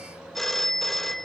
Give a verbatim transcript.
(no speech)